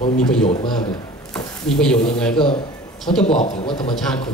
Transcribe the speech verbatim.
มันมีประโยชน์มากเลยมีประโยชน์ยังไงก็เขาจะบอกถึงว่าธรรมชาติคน